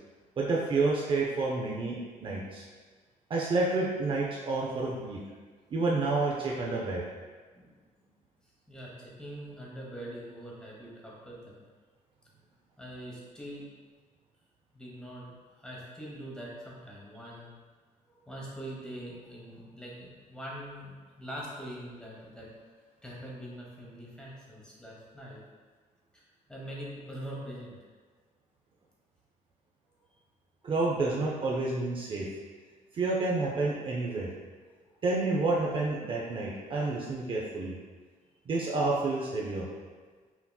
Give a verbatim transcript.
but the fear stayed for many nights. I slept with nights on for a week. Even now, I check under bed. Yeah, checking under bed is more habit after that. I still did not. I still do that sometime. One one story they in like one last story in that that happened during my family functions last night, and many people were present. Crowd does not always mean safe. Fear can happen anywhere. Tell me what happened that night. I'm listening carefully. This hour feels heavier.